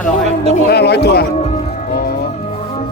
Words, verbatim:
ห้าร้อยตัว